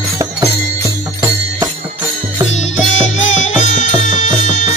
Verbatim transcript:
(no speech)